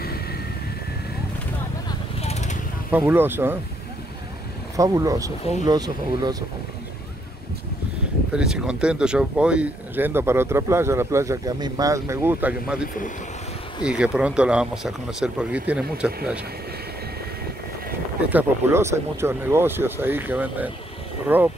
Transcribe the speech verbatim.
Fabuloso, ¿eh? Fabuloso, fabuloso, fabuloso, fabuloso. Feliz y contento, yo voy yendo para otra playa, la playa que a mí más me gusta, que más disfruto, y que pronto la vamos a conocer, porque aquí tiene muchas playas. Esta es populosa, hay muchos negocios ahí que venden ropa.